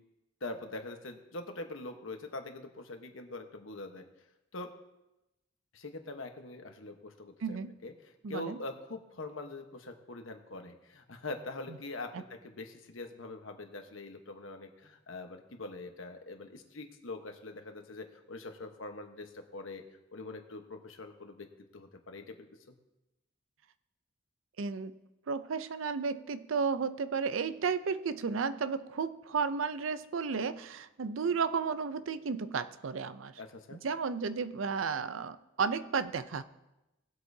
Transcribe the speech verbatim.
তারপর দেখা যাচ্ছে যত টাইপের লোক রয়েছে তাদের কিন্তু পোশাকেই কিন্তু অনেকটা বোঝা যায়। তো সেক্ষেত্রে আমি আরেকটা জিনিস আসলে প্রশ্ন করতে হু, চাই হু। আপনাকে। কেউ বলেন। আ খুব ফরমাল যদি পোশাক পরিধান করে, তাহলে কি আপনি তাকে বেশি সিরিয়াস ভাবে ভাবেন যে আসলে এই লোকটা মনে হয় অনেক আ মানে কি বলে এটা? এ মানে স্ট্রিক্ট লোক আসলে দেখা যাচ্ছে যে উনি সবসময় ফরমাল ড্রেসটা পরে, উনি মনে হয় একটু প্রফেশনাল কোন ব্যক্তিত্ব হতে পারে। এই টাইপের কিছু? ইন প্রফেশনাল ব্যক্তিত্ব হতে পারে এই টাইপের কিছু না। তবে খুব ফরমাল ড্রেস পড়লে দুই রকম অনুভূতিই কিন্তু কাজ করে আমার। আচ্ছা, আচ্ছা। যেমন যদি আ অনেকবার দেখা